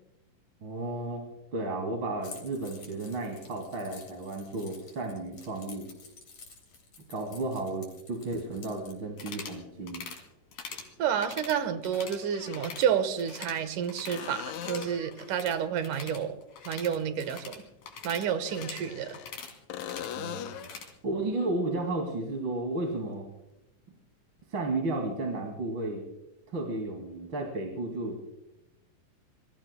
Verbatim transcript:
哦，对啊，我把日本学的那一套带来台湾做善语创意，搞不好我就可以存到人生第一桶金。对啊，现在很多就是什么旧食材新吃法，就是大家都会蛮有蛮有那个叫什么，蛮有兴趣的。我因为我比较好奇是说，为什么鳝鱼料理在南部会特别有名，在北部就